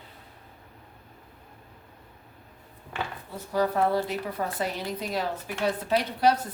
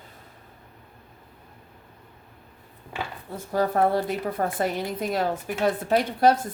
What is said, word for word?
Let's put a little deeper if I say anything else. Because the Page of Cups is